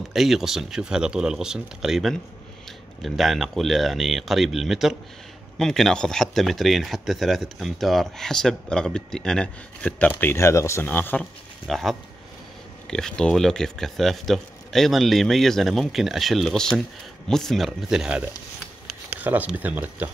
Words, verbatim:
أي غصن. شوف هذا طول الغصن تقريبا، دعنا نقول يعني قريب للمتر. ممكن أخذ حتى مترين حتى ثلاثة أمتار حسب رغبتي أنا في الترقيد. هذا غصن آخر، لاحظ كيف طوله كيف كثافته. أيضا اللي يميز أنا ممكن أشل غصن مثمر مثل هذا، خلاص بثمرته